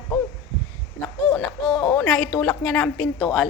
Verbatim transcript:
Naku, naku, naku, naitulak niya na ang pinto.